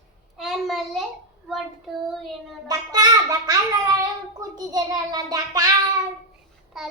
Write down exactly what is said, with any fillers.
ಆಮೇಲೆ ಒಟ್ಟು ಏನೋ ಡಾಕ್ಟರ್ ಡಾಕ್ಟರ್ ಕೂತಿದ್ದಾರಲ್ಲ ಡಾಕ್ಟರ್